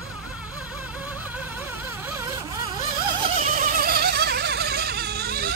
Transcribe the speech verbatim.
(no speech)